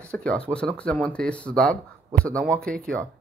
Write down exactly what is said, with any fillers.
Isso aqui, ó. Se você não quiser manter esses dados, você dá um OK aqui, ó.